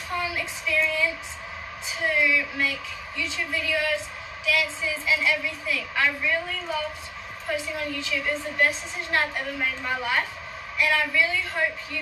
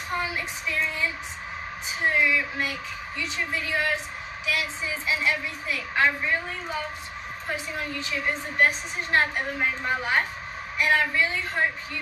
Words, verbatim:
Fun experience to make YouTube videos, dances and everything. I really loved posting on YouTube. It was the best decision I've ever made in my life, and I really hope you